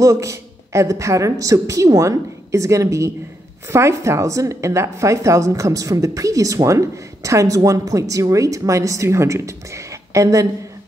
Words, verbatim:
look at the pattern, so P one is going to be five thousand, and that five thousand comes from the previous one, times one point zero eight minus three hundred. And then